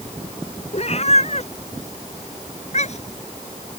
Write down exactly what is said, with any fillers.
(no speech)